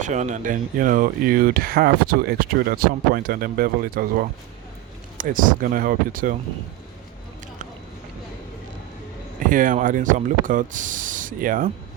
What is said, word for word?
and then you know you'd have to extrude at some point and then bevel it as well. It's gonna help you too. Here I'm adding some loop cuts. Yeah,